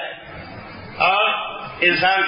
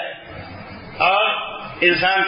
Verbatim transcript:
और इंसान